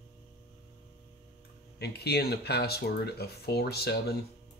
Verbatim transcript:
and key in the password of four seven